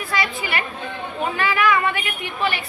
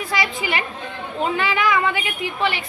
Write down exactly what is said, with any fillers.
সাহেব ছিলেন, ওনারা আমাদেরকে তিরপল